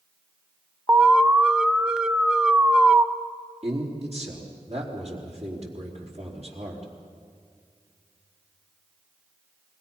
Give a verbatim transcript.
In itself, that wasn't the thing to break her father's heart.